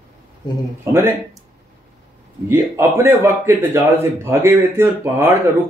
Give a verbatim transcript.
समझ रहे? ये अपने वक्त के दज्जाल से भागे हुए थे और पहाड़ का रुख